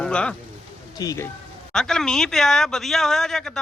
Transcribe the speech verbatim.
ਠੀਕ ਹੈ ਜੀ ਅੰਕਲ ਮੀਂਹ ਪਿਆ ਆ ਵਧੀਆ ਹੋਇਆ ਜਾਂ ਕਿੱਦਾਂ